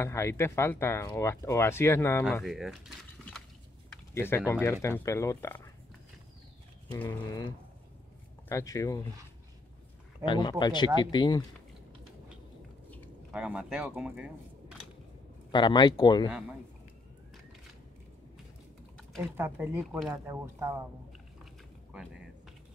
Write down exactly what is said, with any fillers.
Ahí te falta, o, o así es nada más. Así es. Y se convierte en pelota. Uh-huh. Está chido. Para el, para el chiquitín. Para Mateo, ¿cómo es que llama? Para Michael. Ah, Michael. Esta película te gustaba, ¿no? ¿Cuál es?